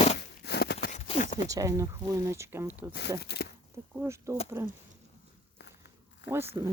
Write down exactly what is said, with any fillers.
І, звичайно, хвойничкам тут все також добре. Ось